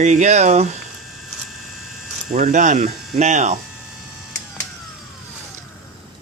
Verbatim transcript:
There you go. We're done now.